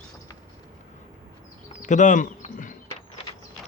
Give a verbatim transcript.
그 다음